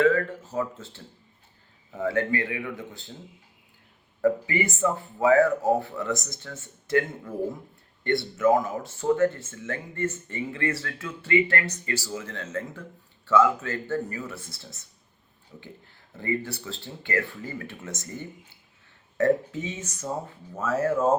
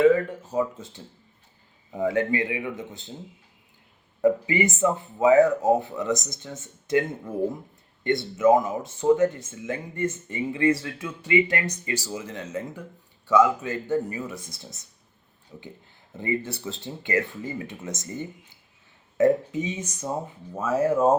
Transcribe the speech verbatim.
Third hot question. Uh, let me read out the question. A piece of wire of resistance ten ohm is drawn out so that its length is increased to three times its original length. Calculate the new resistance. Okay, read this question carefully, meticulously. A piece of wire of